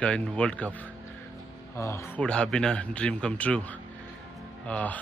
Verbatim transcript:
in World Cup uh, would have been a dream come true. Uh,